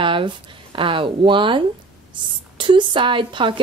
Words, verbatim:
have uh, one, two side pockets.